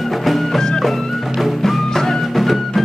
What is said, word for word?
(no speech)